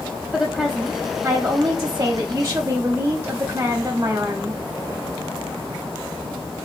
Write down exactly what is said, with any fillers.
For the present, I have only to say that you shall be relieved of the command of my army.